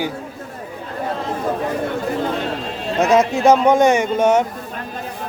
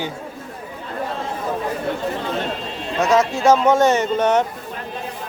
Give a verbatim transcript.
কাকা কি দাম বলে এগুলার?